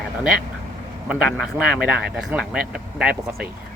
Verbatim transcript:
แต่ตอนเนี้ยมันดันมาข้างหน้าไม่ได้แต่ข้างหลังเนี่ยได้ปกติ